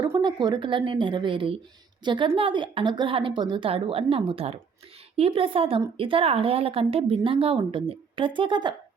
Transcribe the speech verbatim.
కోరుకున్న కోరికలన్నీ నెరవేరి జగన్నాథి అనుగ్రహాన్ని పొందుతాడు అని నమ్ముతారు. ఈ ప్రసాదం ఇతర ఆలయాల కంటే భిన్నంగా ఉంటుంది. ప్రత్యేకత